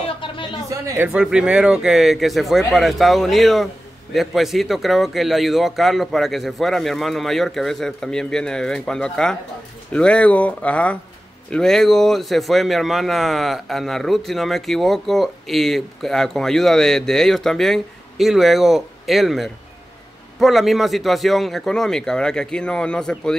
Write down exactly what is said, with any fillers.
Él fue el primero que, que se fue para Estados Unidos. Despuésito creo que le ayudó a Carlos para que se fuera, mi hermano mayor, que a veces también viene de vez en cuando acá. Luego, ajá, luego se fue mi hermana Ana Ruth, si no me equivoco, y con ayuda de, de ellos también. Y luego Elmer, por la misma situación económica, ¿verdad? Que aquí no, no se podía.